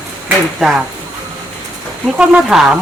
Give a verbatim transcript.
เริ่มจากมีคนมาถาม